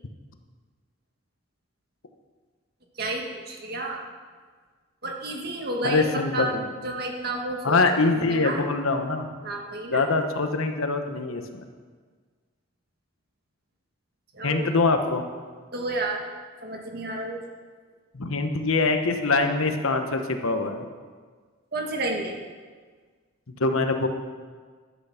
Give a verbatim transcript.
क्या ही पूछ लिया। और इजी होगा अरे ये पक्का, सिंपल है। जो मैं इतना वो हाँ सोच रही हूँ, इजी है है ना। बोल रहा हूँ ना। हाँ वही ना। ज्यादा सोचने की जरूरत नहीं है इसमें। हिंट दूं आपको? तो यार समझ नहीं आ रहा कुछ। हिंट ये है कि इस लाइन में इसका आंसर छिपा हुआ है। कौन सी लाइन में? जो मैंने